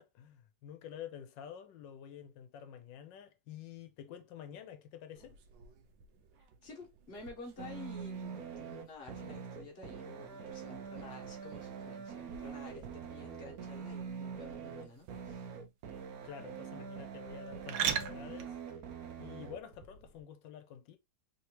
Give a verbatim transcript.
Nunca lo había pensado, lo voy a intentar mañana y te cuento mañana, ¿qué te parece? Sí, pues, ahí me contáis y nada, al final tu dieta y conversamos, pero nada, así como sugerencia. Pero nada, que estés bien, que la charla y nos vemos mañana, Claro, entonces mañana te voy a dar las novedades. Y bueno, hasta pronto, fue un gusto hablar contigo.